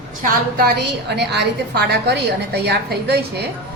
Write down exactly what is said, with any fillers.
છાલ ઉતારી અને આ રીતે ફાડા કરી અને તૈયાર થઈ ગઈ છે.